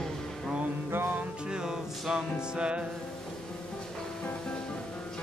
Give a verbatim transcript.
From dawn till sunset,